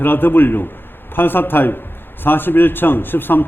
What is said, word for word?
헤라더블유 팔십사 타입 사십일 층 십삼